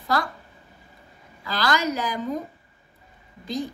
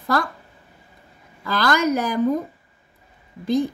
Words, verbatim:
ح علم ب